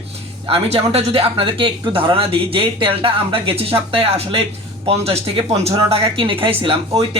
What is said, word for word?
আমি যেমনটা যদি আপনাদেরকে একটু ধারণা দিই, যে তেলটা আমরা গেছে সপ্তাহে আসলে পঞ্চাশ থেকে পঞ্চান্ন টাকা কিনে খাইছিলাম, ওই